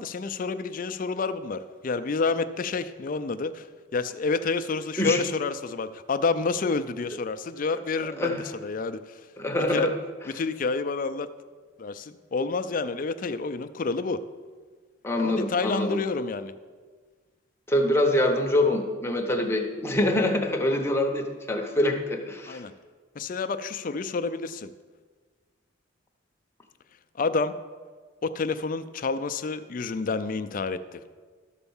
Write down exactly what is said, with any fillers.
Senin sorabileceğin sorular bunlar. Yani bir zahmet de şey, ne onun adı? Ya evet hayır sorusu şöyle sorarsın o zaman. Adam nasıl öldü diye sorarsın. Cevap veririm ben de sana yani. Bir kere bütün hikayeyi bana anlat dersin. Olmaz yani. Evet hayır oyunun kuralı bu. Anladım. Detaylandırıyorum anladım. Yani. Tabii biraz yardımcı olun Mehmet Ali Bey. Öyle diyorlar değil Çarkıfelek'te. Aynen. Mesela bak şu soruyu sorabilirsin. Adam o telefonun çalması yüzünden mi intihar etti?